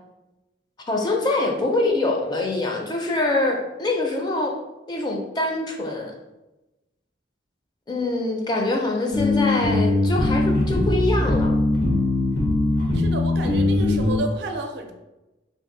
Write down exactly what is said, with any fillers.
好像再也不会有了一样，就是那个时候那种单纯。嗯，感觉好像现在就还是就不一样了。是的，我感觉那个时候的快乐很